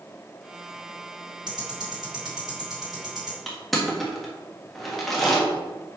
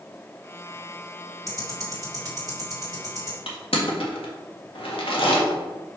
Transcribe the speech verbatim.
(no speech)